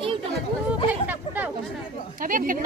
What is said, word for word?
Tapi